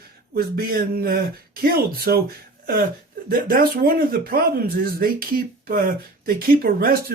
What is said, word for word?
was being uh, killed. So uh, th- that's one of the problems is they keep uh, they keep arresting